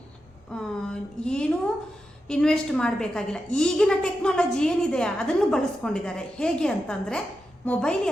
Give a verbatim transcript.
ಏನೂ ಇನ್ವೆಸ್ಟ್ ಮಾಡಬೇಕಾಗಿಲ್ಲ. ಈಗಿನ ಟೆಕ್ನಾಲಜಿ ಏನಿದೆ ಅದನ್ನು ಬಳಸ್ಕೊಂಡಿದ್ದಾರೆ. ಹೇಗೆ ಅಂತಂದರೆ ಮೊಬೈಲ್